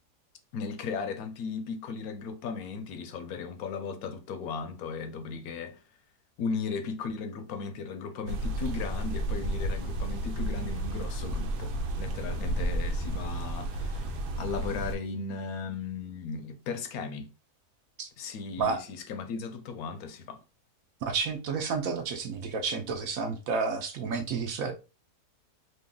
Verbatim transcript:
Nel creare tanti piccoli raggruppamenti, risolvere un po' alla volta tutto quanto e dopodiché unire piccoli raggruppamenti e raggruppamenti più grandi e poi unire i raggruppamenti più grandi in un grosso gruppo. Letteralmente si va a lavorare in, ehm, per schemi, si, Ma, si schematizza tutto quanto e si fa. ma centosessanta note significa centosessanta strumenti differenti.